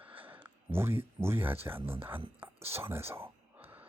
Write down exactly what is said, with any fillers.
무리, 무리하지 않는 한 선에서